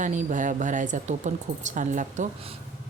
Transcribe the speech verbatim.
आणि भरायचा तो पण खूप छान लागतो.